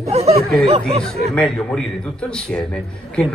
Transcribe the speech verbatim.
perché disse è meglio morire tutto insieme che